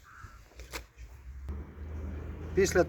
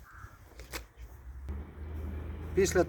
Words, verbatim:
Після